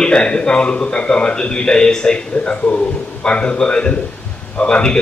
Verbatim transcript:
time गाँव लोक आज्य दुईटा एएसआई थे बांध कर बांधिक